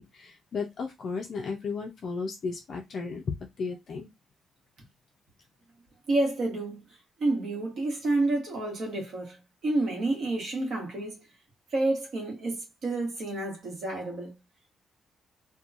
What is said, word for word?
But of course, not everyone follows this pattern. What do you think? Yes, they do. And beauty standards also differ. In many Asian countries, fair skin is still seen as desirable.